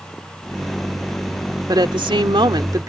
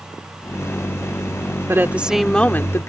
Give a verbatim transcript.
But at the same moment, the